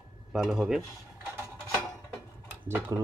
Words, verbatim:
ভালো হবে। যে কোনো